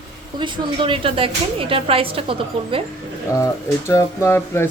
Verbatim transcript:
খুবই সুন্দর। এটা দেখেন, এটার প্রাইসটা কত পড়বে? এটা আপনার প্রাইস